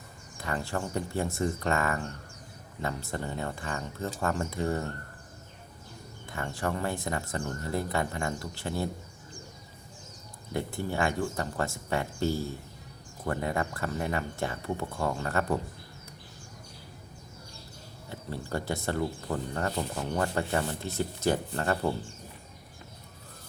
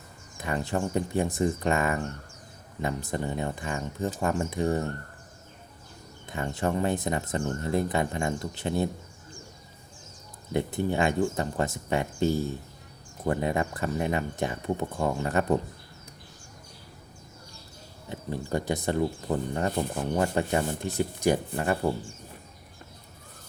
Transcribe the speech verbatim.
ทางช่องเป็นเพียงสื่อกลางนำเสนอแนวทางเพื่อความบันเทิงทางช่องไม่สนับสนุนให้เล่นการพนันทุกชนิดเด็กที่มีอายุต่ำกว่าสิบแปดปีควรได้รับคำแนะนำจากผู้ปกครองนะครับผมแอดมินก็จะสรุปผลนะครับผมของงวดประจำวันที่สิบเจ็ดนะครับผม